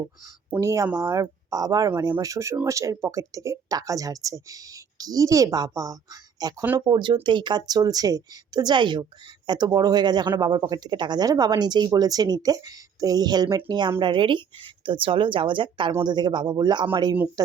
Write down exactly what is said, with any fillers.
উনি আমার বাবার মানে আমার শ্বশুরমশাইয়ের পকেট থেকে টাকা ঝাড়ছে। কী রে বাবা, এখনও পর্যন্ত এই কাজ চলছে? তো যাই হোক, এত বড় হয়ে গেছে এখনও বাবার পকেট থেকে টাকা ঝাড়ে। বাবা নিজেই বলেছে নিতে। তো এই হেলমেট নিয়ে আমরা রেডি। তো চলো যাওয়া যাক। তার মধ্যে থেকে বাবা বললো আমার এই মুখটা